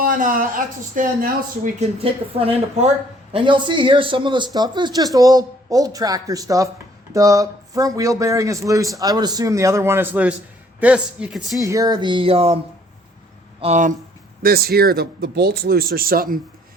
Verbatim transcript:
On uh, axle stand now so we can take the front end apart, and you'll see here some of the stuff is just old old tractor stuff. The front wheel bearing is loose. I would assume the other one is loose. This, you can see here, the um, um, this here, the, the bolt's loose or something.